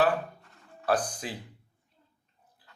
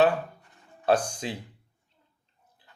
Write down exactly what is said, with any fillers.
अस्सी।